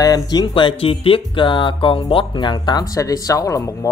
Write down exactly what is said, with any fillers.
Em Chiến quay chi tiết uh, con Boss một nghìn tám trăm series sáu là một mẫu